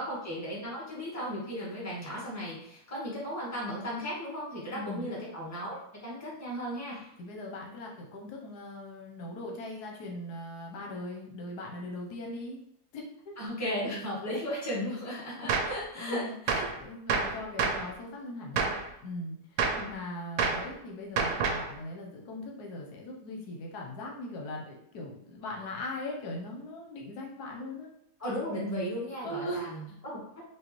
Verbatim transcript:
câu chuyện để em nói, chứ biết đâu nhiều khi là mấy bạn nhỏ sau này có những cái mối quan tâm, bận tâm khác, đúng không? Thì cái đó cũng như là cái cầu nối để gắn kết nhau hơn ha. Thì bây giờ bạn cứ làm kiểu công thức uh, nấu đồ chay gia truyền uh, ba đời, đời bạn là đời đầu tiên đi. Ok, hợp lý quá trình luôn. Cho cái nó sâu sắc hơn hẳn. Ừ. Mà thì bây giờ đấy là giữ công thức bây giờ sẽ giúp duy trì cái cảm giác như kiểu là kiểu bạn là ai ấy, kiểu nó, nó định danh bạn luôn á. Ờ đúng rồi, định vị luôn nha, gọi là có một cách